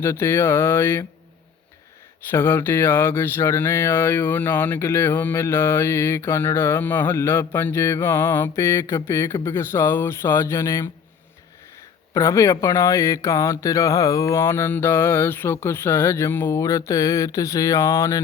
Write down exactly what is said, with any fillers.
ਧਿਆਈ ਸਗਲ ਤਿਆਗ ਛੜਨ ਆਇਓ ਨਾਨਕ ਲਿਹੁ ਮਿਲਾਈ। ਕਨੜਾ ਮਹੱਲਾ ਪੰਜਵਾਂ। ਪੇਖ ਪੇਖ ਬਿਗਸਾਓ ਸਾਜਨੇ ਪ੍ਰਭ ਆਪਣਾ ਏਕਾਂਤ ਰਹਾਉ। ਆਨੰਦ ਸੁਖ ਸਹਿਜ ਮੂਰਤ ਤਿਸ ਆਨ